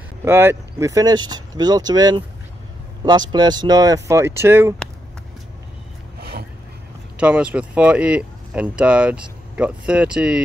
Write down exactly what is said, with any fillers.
Right, we finished. The results are in. Last place Noah forty-two, Thomas with forty, and Dad got thirty.